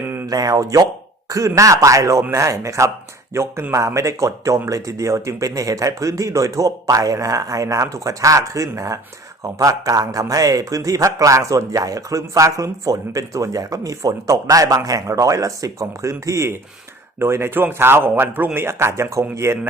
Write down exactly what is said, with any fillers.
แนวยกขึ้นหน้าปลายลมนะเห็นไหมครับยกขึ้นมาไม่ได้กดจมเลยทีเดียวจึงเป็นเหตุให้พื้นที่โดยทั่วไปนะฮะไอน้ำถูกกระชากขึ้นนะฮะของภาคกลางทำให้พื้นที่ภาคกลางส่วนใหญ่ครึ้มฟ้าครึ้มฝนเป็นส่วนใหญ่ก็มีฝนตกได้บางแห่งร้อยละสิบของพื้นที่โดยในช่วงเช้าของวันพรุ่งนี้อากาศยังคงเย็น